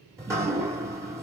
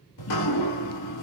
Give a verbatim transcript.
(no speech)